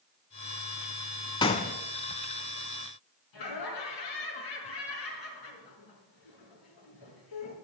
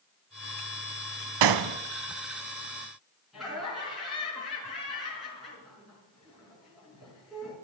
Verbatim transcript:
(no speech)